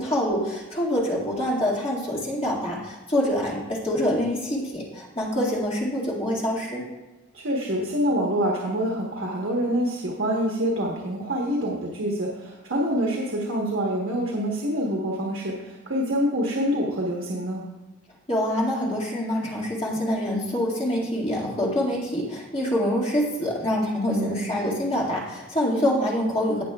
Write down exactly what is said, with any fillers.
套路，创作者不断的探索新表达，作者读者愿意细品，那个性和深度就不会消失。确实，现在网络啊传播的很快，很多人呢喜欢一些短平快易懂的句子。传统的诗词创作啊，有没有什么新的突破方式，可以兼顾深度和流行呢？有啊，那很多诗人呢尝试将现代元素、新媒体语言和多媒体艺术融入诗词，让传统形式啊有新表达。像余秀华用口语和